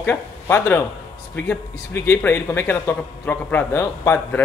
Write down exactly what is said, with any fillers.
Toca padrão. Expliquei, expliquei pra ele como é que era a toca, troca padrão, padrão.